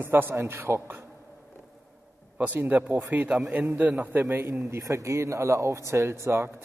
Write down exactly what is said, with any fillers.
ist das ein Schock, was Ihnen der Prophet am Ende, nachdem er Ihnen die Vergehen alle aufzählt, sagt: